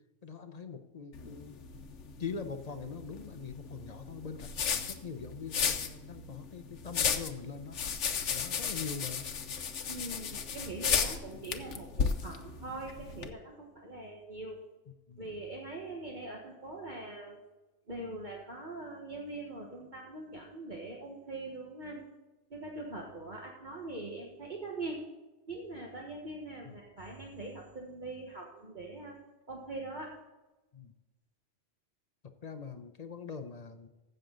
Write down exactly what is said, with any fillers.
Cái đó anh thấy một chỉ là một phần thì nó đúng, anh nghĩ một phần nhỏ thôi, bên cạnh rất nhiều giáo viên đang có cái, cái tâm của mình lên đó, đó rất là nhiều rồi. Cái nghĩ là nó cũng chỉ là một bộ phận thôi, cái nghĩ là nó không phải là nhiều, vì em thấy ngày nay ở thành phố là đều là có giáo viên rồi trung tâm hướng dẫn để ôn thi luôn anh, chứ cái trường hợp của anh nói thì em thấy ít lắm nha, hiếm mà có giáo viên nào mà phải năn nỉ học sinh đi học để uh, ôn thi đâu á. Thật ra mà cái vấn đề mà